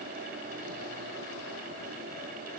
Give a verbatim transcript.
(no speech)